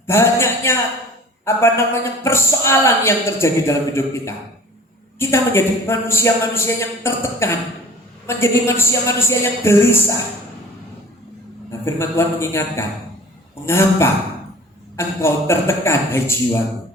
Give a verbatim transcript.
banyaknya apa namanya persoalan yang terjadi dalam hidup kita. Kita menjadi manusia-manusia yang tertekan, menjadi manusia-manusia yang gelisah. Nah, firman Tuhan mengingatkan, mengapa engkau tertekan, hai jiwaku?